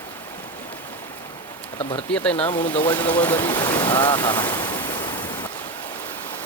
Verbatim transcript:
आता भरती येत आहे ना म्हणून जवळच्या जवळ जरी हा हा हा